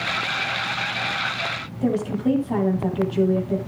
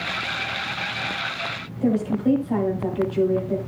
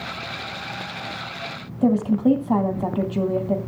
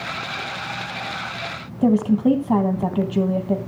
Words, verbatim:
There was complete silence after Julia fifteen.